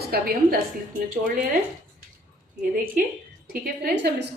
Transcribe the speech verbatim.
उसका भी हम दस मिनट निचोड़ ले रहे हैं। ये देखिए, ठीक है फ्रेंड्स, हम इसको